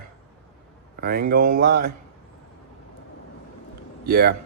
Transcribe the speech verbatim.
I ain't gonna lie. Yeah.